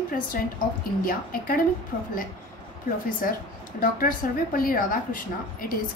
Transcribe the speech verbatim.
President of India, Academic Professor Doctor Sarvepalli Radhakrishna. It is